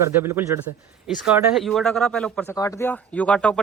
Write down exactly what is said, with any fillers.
कर दिया बिल्कुल जड़ से। इस काट है यू अगर आप पहले ऊपर से काट दिया, यू काटा ऊपर